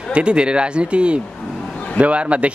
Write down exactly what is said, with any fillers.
त्यति धेरै राजनीति व्यवहारमा